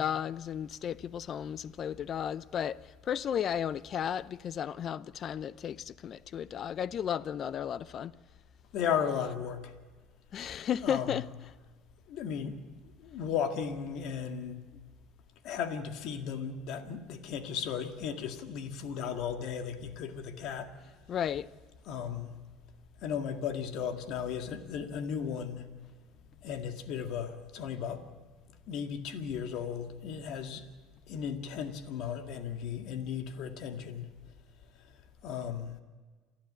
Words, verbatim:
dogs and stay at people's homes and play with their dogs. But personally, I own a cat because I don't have the time that it takes to commit to a dog. I do love them, though. They're a lot of fun. They are a lot of work. um, I mean, walking and having to feed them, that they can't just sort of, you can't just leave food out all day like you could with a cat. Right. Um, I know my buddy's dogs now. He has a, a new one, and it's a bit of a, it's only about maybe two years old. It has an intense amount of energy and need for attention. Um,